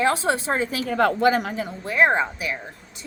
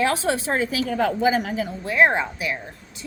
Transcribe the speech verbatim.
I also have started thinking about what am I going to wear out there